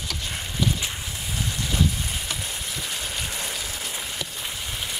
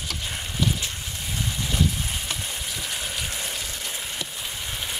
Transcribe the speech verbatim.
(no speech)